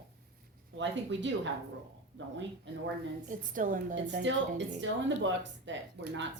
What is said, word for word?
Well, I think we do have a rule, don't we? An ordinance. It's still in the It's still, it's still in the books that we're not